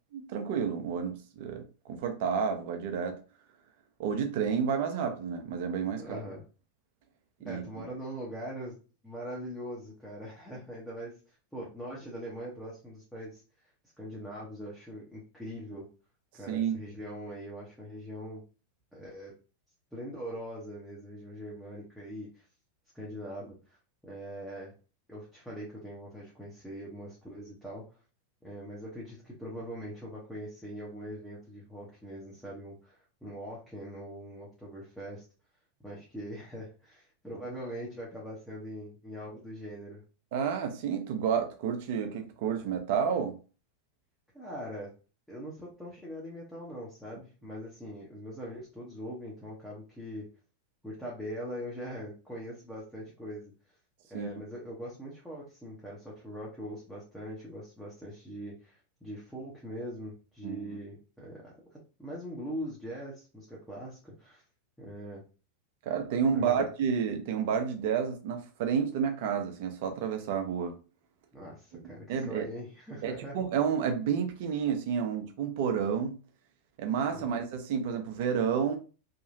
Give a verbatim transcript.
tranquilo, um ônibus é, confortável, vai direto. Ou de trem vai mais rápido, né? Mas é bem mais caro. Aham. É, tu E mora num lugar maravilhoso, cara. Ainda mais, pô, norte da Alemanha, próximo dos países escandinavos, eu acho incrível, cara. Essa sim, região aí, eu acho uma região é, esplendorosa mesmo, região germânica e escandinava. É, eu te falei que eu tenho vontade de conhecer algumas coisas e tal, é, mas eu acredito que provavelmente eu vá conhecer em algum evento de rock mesmo, sabe? Um, um Wacken ou um Oktoberfest. Eu acho que provavelmente vai acabar sendo em, em algo do gênero. ah, sim, tu, go- tu curte, o que que tu curte? Metal? Cara, eu não sou tão chegado em metal não, sabe? Mas assim, os meus amigos todos ouvem, então eu acabo que, por tabela, eu já conheço bastante coisa. É, Sim. mas eu, eu gosto muito de rock, sim, cara. Soft rock eu ouço bastante, eu gosto bastante de, de folk mesmo, Uhum. de é, mais um blues, jazz, música clássica. É, Cara, tem um bar agora, de, tem um bar de jazz na frente da minha casa, assim, é só atravessar a rua. nossa, cara, que É, sonho, é, hein? é tipo, é um, é bem pequenininho, assim, é um tipo um porão. É massa, Uhum. mas assim, por exemplo, verão.